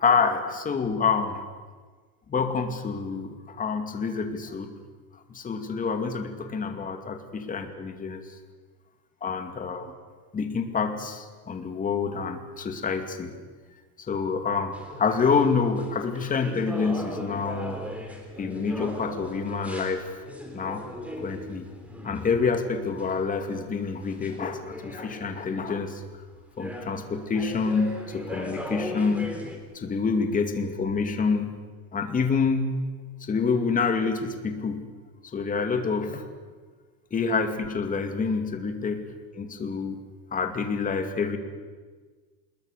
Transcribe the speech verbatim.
Hi, so um, welcome to um today's episode. So today we're going to be talking about artificial intelligence and uh, the impacts on the world and society. So um, as we all know, artificial intelligence is now a major part of human life now currently, and every aspect of our life is being invaded with artificial intelligence, from transportation to communication to the way we get information and even to the way we now relate with people. So there are a lot of A I features that is being integrated into our daily life every